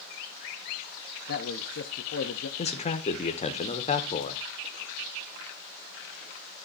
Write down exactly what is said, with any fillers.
That was just before the... This attracted the attention of the fat boy.